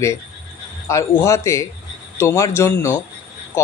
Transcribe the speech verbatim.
আর উহাতে তোমার জন্য